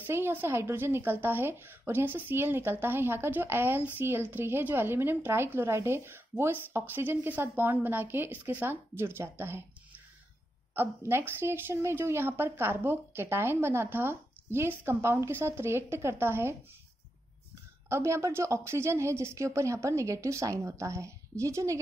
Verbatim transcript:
से यहाँ से हाइड्रोजन निकलता है और यहाँ से सी एल निकलता है। यहाँ का जो एल सी एल थ्री है, जो एल्यूमिनियम ट्राइक्लोराइड है, वो इस ऑक्सीजन के साथ बॉन्ड बना के इसके साथ जुड़ जाता है। अब नेक्स्ट रिएक्शन में जो यहाँ पर कार्बोकेटायन बना था, ये इस कंपाउंड के साथ रिएक्ट करता है। अब यहाँ पर जो ऑक्सीजन है जिसके ऊपर यहाँ पर नेगेटिव साइन होता है, ये जो